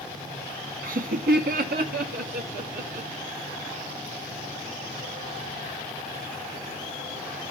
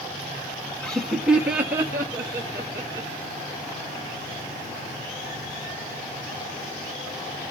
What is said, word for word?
(no speech)